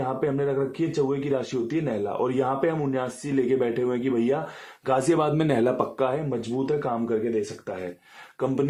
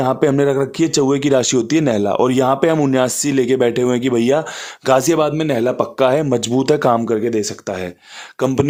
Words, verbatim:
यहाँ पे हमने रख रखी है चौहे की राशि होती है नहला, और यहाँ पे हम उन्यासी लेके बैठे हुए हैं कि भैया गाजियाबाद में नहला पक्का है, मजबूत है, काम करके दे सकता है। कंपनी